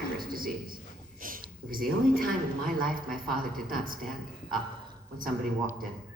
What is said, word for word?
Alzheimer's disease. It was the only time in my life my father did not stand up when somebody walked in.